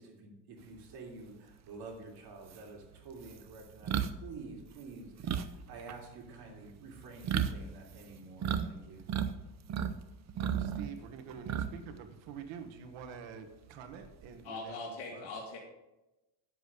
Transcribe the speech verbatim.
if you, if you say you love your child, that is totally incorrect. And I, please, please, I ask you kindly refrain from saying that anymore. Thank you. Steve, we're going to go to a new speaker, but before we do, do you want to comment? And I'll, I'll take, I'll take.